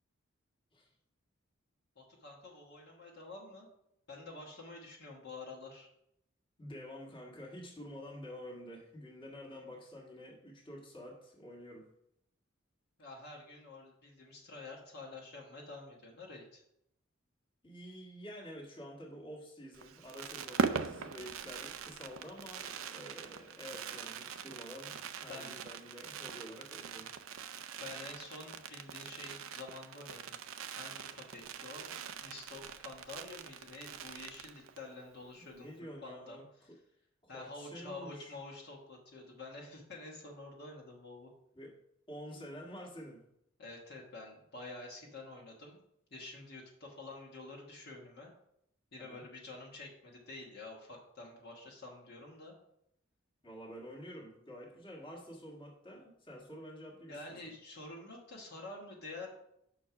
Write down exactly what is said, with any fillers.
Batu kanka WoW oynamaya devam mı? Ben de başlamayı düşünüyorum bu aralar. Devam kanka. Hiç durmadan devam hem de. Günde nereden baksan yine üç dört saat oynuyorum. Ya her gün orada bildiğimiz tryhard hala şey yapmaya devam ediyor. Ne raid? İyi, yani evet şu an tabii off season. Ara sezon süreçler kısaldı ama e, evet yani hiç durmadan her Ben gün ben yine hobi olarak oynuyorum. ben en son bildiğin şey zamanında oynadım. Hangi paketti o? Mist of Pandaria mıydı? Neydi bu yeşilliklerle dolaşıyordun Ne full diyorsun ya? panda. Ko- He havuç Koleksiyoner havuç misin? mavuç toplatıyordu. Ben hep ben en son orada oynadım WoW'u. Ve on senen var senin. Evet evet ben bayağı eskiden oynadım. Ya şimdi YouTube'da falan videoları düşüyor önüme. Yine böyle Aha. bir canım çekmedi değil ya ufaktan bir başlasam diyorum da. Valla ben oynuyorum. Gayet güzel. Varsa sormakta sen soru ben cevaplayayım Yani istiyorsan. sorun yok da sarar mı değer